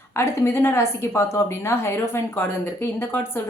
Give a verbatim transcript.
அடுத்து மிதுன ராசிக்கு பார்த்தோம் அப்படின்னா ஹைரோஃபைன் கார்டு வந்திருக்கு. இந்த கார்டு சொல்ற